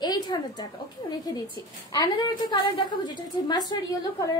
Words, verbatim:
Eight hundred টাকা। ওকে, রেখে দিচ্ছি। অ্যানাদার একটা কালার দেখাবো যেটা হচ্ছে মাস্টার্ড ইয়েলো কালার